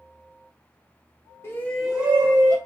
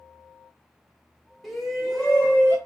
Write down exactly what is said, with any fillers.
(no speech)